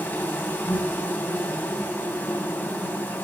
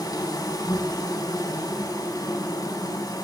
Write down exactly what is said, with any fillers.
(no speech)